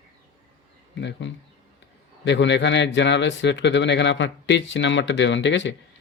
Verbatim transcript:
দেখুন দেখুন এখানে জেনারেলে সিলেক্ট করে দেবেন, এখানে আপনার টিচ নাম্বারটা দেবেন, ঠিক আছে।